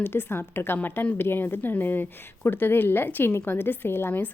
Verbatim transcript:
வந்துட்டு சாப்பிட்ருக்கா. மட்டன் பிரியாணி வந்துட்டு நான் கொடுத்ததே இல்லை. சரி இன்றைக்கி வந்துட்டு செய்யலாமே